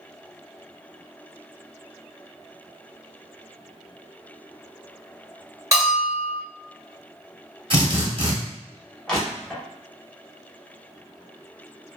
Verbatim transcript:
(no speech)